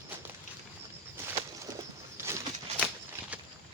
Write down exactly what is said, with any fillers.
(no speech)